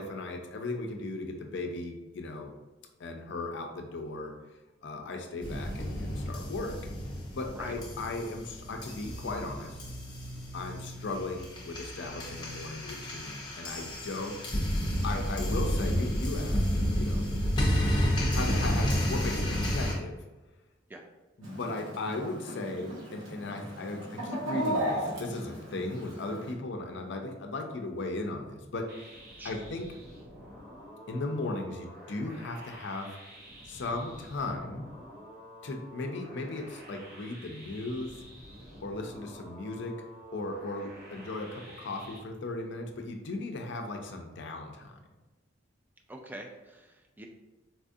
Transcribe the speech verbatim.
nights, everything we can do to get the baby, you know, and her out the door, uh, I stay back and, and start work. But I, I am, I to be quite honest, I'm struggling with establishing a morning routine, and I don't. I, I will say, you, you asked, you know, how, how, what makes it effective? Yeah. But I, I would say, and, and I, I, I keep reading this. This is a thing with other people, and, and I'd like, I'd like you to weigh in on this. But I think in the mornings you do have to have some time to maybe maybe it's like read the news or listen to some music or or enjoy a cup of coffee for thirty minutes, but you do need to have like some downtime. Okay. You,